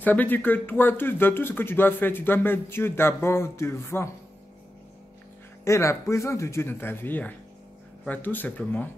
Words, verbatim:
Ça veut dire que toi, tout, dans tout ce que tu dois faire, tu dois mettre Dieu d'abord devant. Et la présence de Dieu dans ta vie va tout simplement